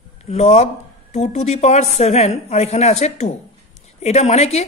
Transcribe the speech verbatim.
Log two to the power seven আর এখানে আছে two. এটা মানে কি